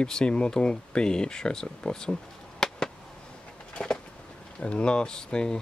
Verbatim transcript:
You've seen Model B, it shows at the bottom. And lastly,